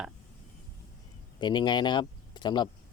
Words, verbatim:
เป็นยังไงนะครับสำหรับ